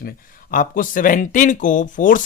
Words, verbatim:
में आपको सेवनटीन को फोर